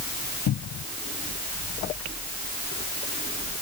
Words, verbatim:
(no speech)